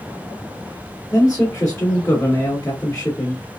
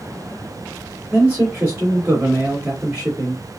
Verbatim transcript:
Then Sir Tristram and Gouvernail gat them shipping,